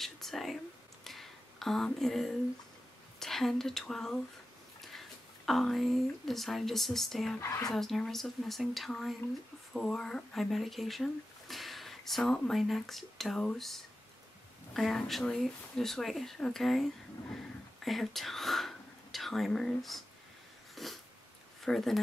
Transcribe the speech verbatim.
I should say. Um, it is ten to twelve. I decided just to stay up because I was nervous of missing time for my medication. So my next dose, I actually, just wait, okay? I have t timers for the next